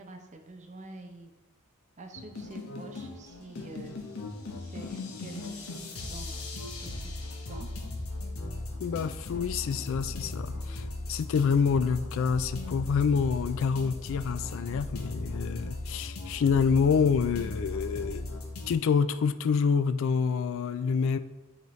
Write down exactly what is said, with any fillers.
à ses besoins et à ceux de ses proches si euh, c'est une quelqu'un qui s'occupe. Bah oui, c'est ça, c'est ça. C'était vraiment le cas, c'est pour vraiment garantir un salaire, mais euh, finalement, euh, tu te retrouves toujours dans le même